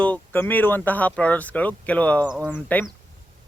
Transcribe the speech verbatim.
ಕಮ್ಮಿ ಇರುವಂತಹ ಪ್ರಾಡಕ್ಟ್ಸ್ಗಳು ಕೆಲವು ಒಂದು ಟೈಮ್